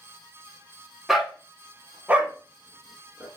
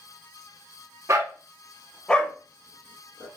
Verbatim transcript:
(no speech)